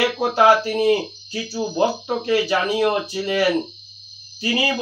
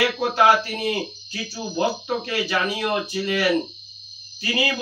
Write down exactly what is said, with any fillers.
একথা তিনি কিছু ভক্তকে জানিয়েছিলেন। তিনি